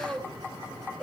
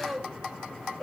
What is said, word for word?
(no speech)